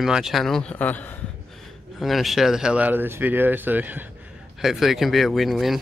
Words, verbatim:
my channel. uh, I'm going to share the hell out of this video, so hopefully it can be a win-win.